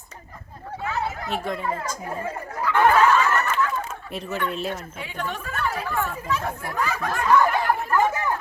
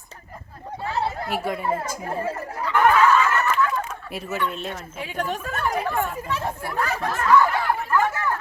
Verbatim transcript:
మీకు కూడా నచ్చిందా? మీరు కూడా వెళ్ళే ఉంటారు కదా చక్కగా సరదాగా కార్తీక మాసం.